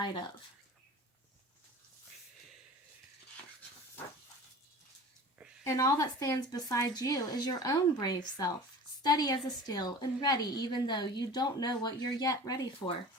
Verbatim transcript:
side of. And all that stands beside you is your own brave self, steady as a steel and ready even though you don't know what you're yet ready for.